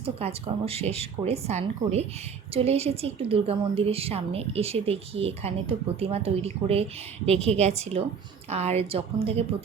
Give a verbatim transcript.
তো কাজকর্ম শেষ করে স্নান করে চলে এসেছি একটু দুর্গা মন্দিরের সামনে। এসে দেখি এখানে তো প্রতিমা তৈরি করে রেখে গেছিলো, আর যখন থেকে